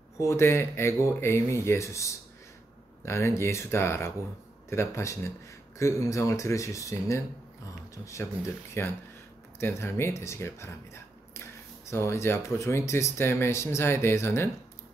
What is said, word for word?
호데 에고 에이미 예수스, 나는 예수다 라고 대답하시는 그 음성을 들으실 수 있는 청취자분들 귀한 복된 삶이 되시길 바랍니다. 그래서 이제 앞으로 조인트 스템의 심사에 대해서는